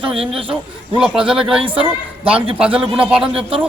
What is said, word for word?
ఏం చేసావు నువ్వు ప్రజలు గ్రహిస్తారు, దానికి ప్రజలు గుణపాఠం చెప్తారు.